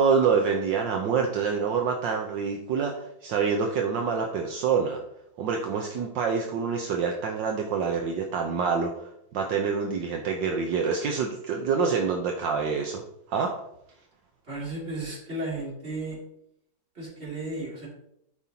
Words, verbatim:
Todos lo defendían a muerte, o sea, de una forma tan ridícula, sabiendo que era una mala persona. Hombre, ¿cómo es que un país con un historial tan grande con la guerrilla tan malo va a tener un dirigente guerrillero? Es que eso, yo, yo no sé en dónde cabe eso, ¿ah? Parece pues es que la gente, pues qué le digo, o sea,